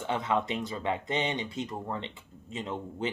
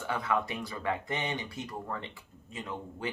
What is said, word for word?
of how things were back then, and people weren't, you know,